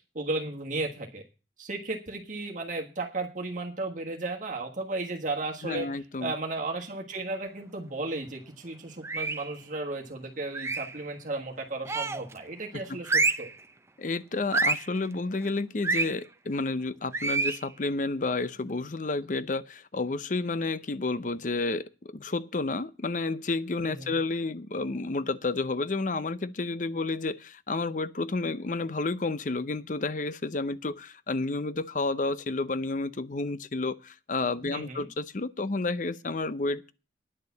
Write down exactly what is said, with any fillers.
ওগুলা কিন্তু নিয়ে থাকে। সেক্ষেত্রে কি মানে টাকার পরিমাণটাও বেড়ে যায় না? অথবা এই যে যারা আসলে হ্যাঁ, একদম। আ মানে অনেক সময় ট্রেনাররা কিন্তু বলেই যে কিছু, কিছু শুকনা মানুষরা রয়েছে ওদেরকে ওই সাপ্লিমেন্ট ছাড়া মোটা করা সম্ভব না। এটা কি আসলে সত্য? এটা আসলে বলতে গেলে কি যে মানে য আপনার যে সাপ্লিমেন্ট বা এসব ওষুধ লাগবে এটা অবশ্যই মানে কি বলবো যে সত্য না। মানে যে কেউ হুম, হুম। ন্যাচারালি আ মোটা তাজা হবে। যেমন আমার ক্ষেত্রে যদি বলি যে আমার ওয়েট প্রথম এ মানে ভালোই কম ছিল। কিন্তু দেখা গেছে যে আমি একটু আ নিয়মিত খাওয়া-দাওয়া ছিল বা নিয়মিত ঘুম ছিল, আ হুম, ব্যায়াম হুম। চর্চা ছিল। তখন দেখা গেছে আমার ওয়েট